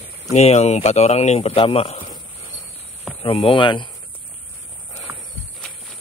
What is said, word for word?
Ini yang empat orang nih yang pertama rombongan.